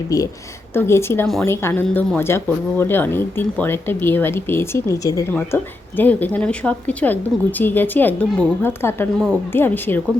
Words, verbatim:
বিয়ে। তো গেছিলাম অনেক আনন্দ মজা করব বলে, অনেক দিন পর একটা বিয়ে বাড়ি পেয়েছি নিজেদের মতো। যাই হোক, এখানে আমি সব কিছু একদম গুছিয়ে গেছি, একদম বউ ভাত কাটানো অবধি আমি সেরকম